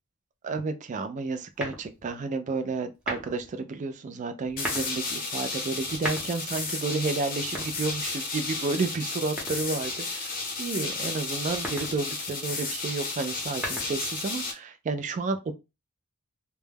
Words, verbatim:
Evet ya ama yazık gerçekten. Hani, böyle, arkadaşları biliyorsun zaten yüzlerindeki ifade, böyle, giderken sanki, böyle, helalleşip gidiyormuşuz gibi, böyle, bir suratları vardı. İyi, en azından geri döndüklerinde öyle bir şey yok. Hani, sakin, sessiz ama yani şu an o